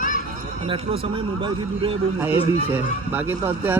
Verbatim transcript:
અને આટલો સમય મોબાઈલથી દૂર રહે બહુ મોટો એ બી છે. બાકી તો અત્યારે